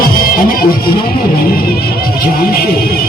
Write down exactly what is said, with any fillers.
અને ઉત્સાહનો રંગ જામશે.